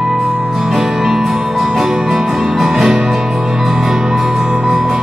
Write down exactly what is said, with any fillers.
(no speech)